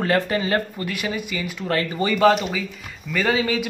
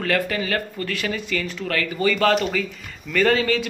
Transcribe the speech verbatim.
Left and left position is change to right. वही बात हो गई, मिरर इमेज